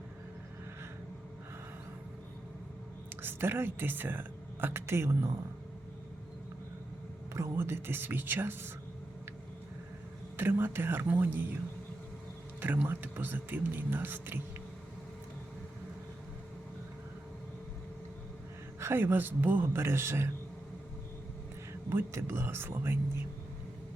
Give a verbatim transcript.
Старайтеся активно проводити свій час, тримати гармонію, тримати позитивний настрій. Хай вас Бог береже. Будьте благословенні.